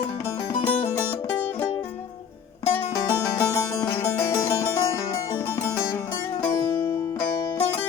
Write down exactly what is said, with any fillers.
(no speech)